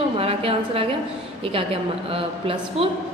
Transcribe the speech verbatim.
हमारा क्या आंसर आ गया, एक आ गया प्लस फोर